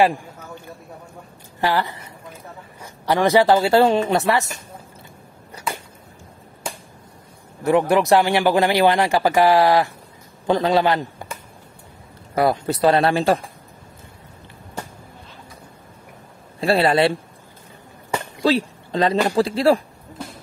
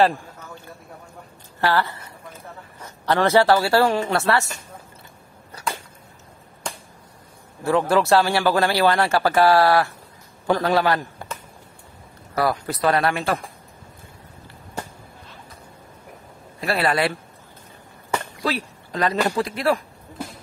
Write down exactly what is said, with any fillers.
Ha? Ano na siya? Tawag ito yung nasnas? Durog-durog sa amin yan bago namin iwanan kapag ka puno ng laman. Oh, pistuhan na namin to. Hanggang ilalim. Uy, ang lalim ng putik dito.